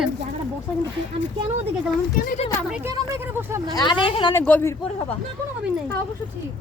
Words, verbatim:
আমি কেন ওদিকে গেলাম? কেন আমরা কেন আমরা এখানে বসলাম না? আরে এখানে অনেক গভীর পরে খাবা না, কোনো গভীর নাই। অবশ্য ঠিক।